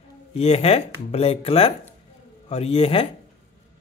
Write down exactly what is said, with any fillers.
ये है black colour और ये है